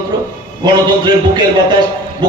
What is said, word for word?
গণতন্ত্রের বুকের বাতাস